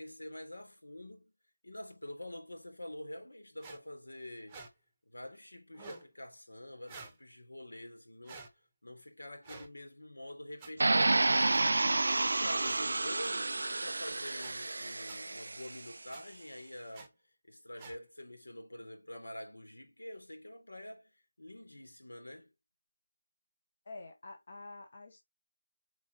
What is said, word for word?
conhecer mais a fundo. E, nossa, pelo valor que você falou, realmente dá pra fazer vários tipos de aplicação, vários tipos de rolês, assim, não, não ficar naquele mesmo modo repetitivo. Pra fazer uma boa minutagem, aí a, esse trajeto que você mencionou, por exemplo, para Maragogi, porque eu sei que é uma praia lindíssima, né? É, a, a, a